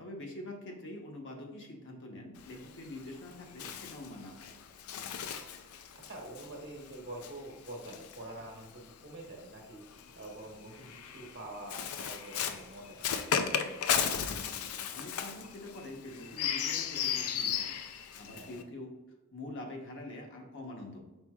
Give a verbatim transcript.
তবে বেশিরভাগ ক্ষেত্রেই অনুবাদকই সিদ্ধান্ত নেন, লেখকের নির্দেশনা থাকলে সেটাও মানা হয়। আচ্ছা, অনুবাদে গল্প পড়ার আনন্দ কমে যায় নাকি কিছু পাওয়া যেটা করে আবার কেউ কেউ মূল আবেগ হারালে আর কম আনন্দ